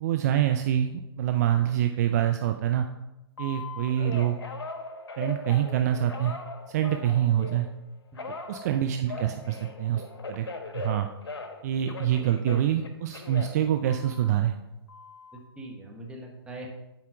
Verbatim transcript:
हो जाएँ ऐसे ही मतलब मान लीजिए कई बार ऐसा होता है ना कि कोई लोग सेंड कहीं करना चाहते हैं, सेंड कहीं हो जाए, तो उस कंडीशन में कैसे कर सकते हैं उसको करेक्ट कि हाँ, ये ये गलती हो गई, उस मिस्टेक को कैसे सुधारें? तो ठीक है, मुझे लगता है